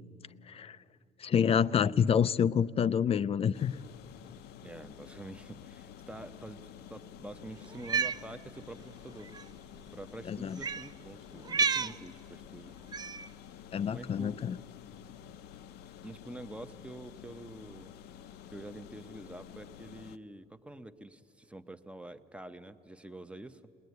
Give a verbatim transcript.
Sem ataques ao seu computador mesmo, né? É, basicamente, você tá, faz- tá basicamente simulando o ataque a seu próprio computador. Pra, pra estudo deve Exato. ser muito bom, estudo. Deve ser muito útil pra estudo. É Mas, bacana, tipo, cara. um tipo, um negócio que eu, que eu, que eu já tentei utilizar foi aquele. Qual que é o nome daquele sistema operacional? É Kali, né? Já chegou a usar isso?